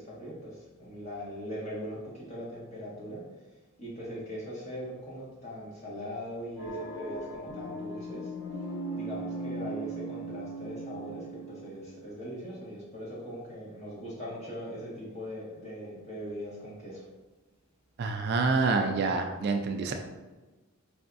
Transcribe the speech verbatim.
frío, pues la, le regula un poquito la temperatura y pues el queso al ser como tan salado y esas bebidas como tan dulces, digamos que hay ese contraste de sabores que pues es, es delicioso y es por eso como que nos gusta mucho ese tipo de, de- de bebidas con queso. Ah, ya, ya entendí. O sea,